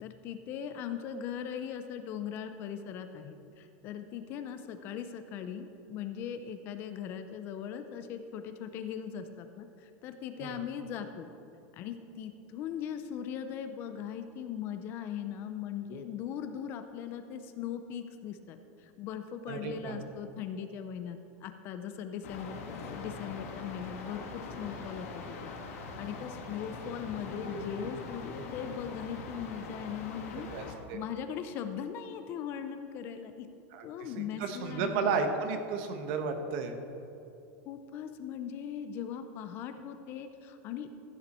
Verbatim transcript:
तर तिथे आमचं घरही असं डोंगराळ परिसरात आहे. तर तिथे ना सकाळी-सकाळी म्हणजे एखाद्या घराच्या जवळच असे छोटे-छोटे हिल्स असतात ना, तर तिथे हां. आम्ही जातो आणि तिथून जे सूर्योदय बघायची मजा आहे ना, म्हणजे दूर-दूर आपल्याला ते स्नो पीक्स दिसतात. बर्फ अरे पडलेला वाह! असतो थंडीच्या महिन्यात. आत्ता जसं डिसेंबर डिसेंबरच्या महिन्यात भरपूर स्नोफॉल होतो तिथे आणि त्या स्नोफॉलमध्ये जे सूर्योदय बघायची मजा आहे ना, म्हणजे असते. माझ्याकडे शब्द नाहीये ते वर्णन करायला. अगदीच इतकं इतकं सुंदर मला मेस्मरायझिंग ऐकून इतकं सुंदर वाटतंय. खूपच म्हणजे जेव्हा पहाट होते आणि